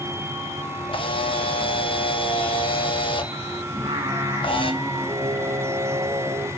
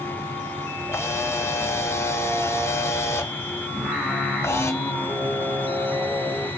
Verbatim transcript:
(no speech)